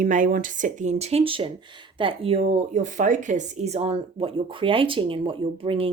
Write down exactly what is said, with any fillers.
You may want to set the intention that your, your focus is on what you're creating and what you're bringing